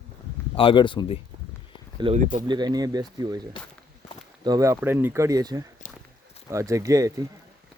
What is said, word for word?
આગળ સુધી, એટલે બધી પબ્લિક અહીં બેસતી હોય છે. તો હવે આપણે નીકળીએ છીએ આ જગ્યાએથી